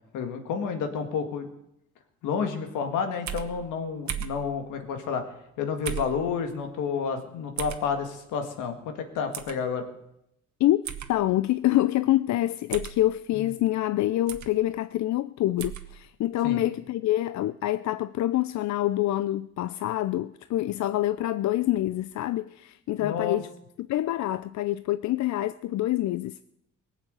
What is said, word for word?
Eu- Como eu ainda estou um pouco longe de me formar, né? Então não, não, não, como é que pode falar? Eu não vi os valores, não tô, a- não tô a par dessa situação. Quanto é que tá para pegar agora? Então, o que, o que acontece é que eu fiz minha A B e eu peguei minha carteira em outubro. Então, eu meio Sim. que peguei a, a etapa promocional do ano passado, tipo, e só valeu para dois meses, sabe? Então, eu paguei, tipo, Nossa. super barato. Eu paguei, tipo, oitenta reais por dois meses.